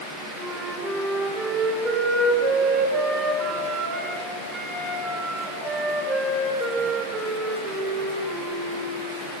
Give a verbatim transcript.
(no speech)